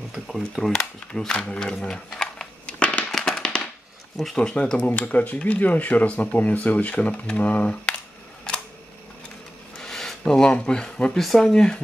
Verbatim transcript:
Вот такую троечку с плюсом, наверное. Ну что ж, на этом будем заканчивать видео. Еще раз напомню, ссылочка на, на, на лампы в описании.